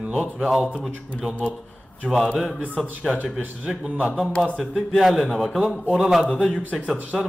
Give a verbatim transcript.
lot ve altı buçuk milyon lot civarı bir satış gerçekleştirecek. Bunlardan bahsettik. Diğerlerine bakalım. Oralarda da yüksek satışlar